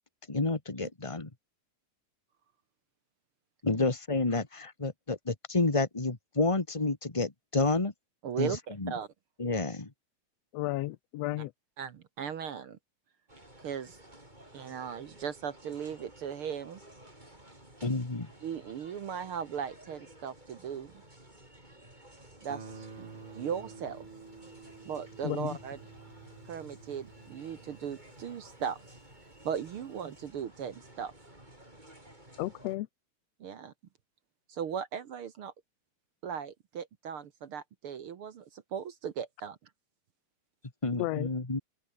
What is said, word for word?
you know, to get done. I'm just saying that the, the, the thing that you want me to get done will is get done. Yeah. Right, right. And amen. Because, you know, you just have to leave it to him. Mm-hmm. You, you might have like ten stuff to do. That's yourself. But the Lord permitted you to do two stuff. But you want to do ten stuff. Okay. Yeah. So whatever is not like get done for that day, it wasn't supposed to get done. Right.